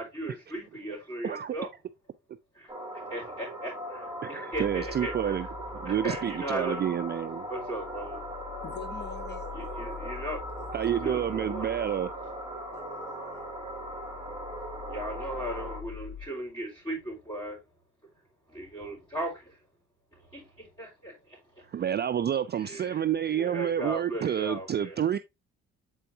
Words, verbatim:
You were sleepy yesterday yourself. Man, it's too funny. Good to speak with y'all again, man. What's up, brother? Good morning. You, you, you know. How you doing, Miss Battle? Y'all know how them, when them children get sleepy, boy, they go to talking. Man, I was up from seven a.m. at work to, to three.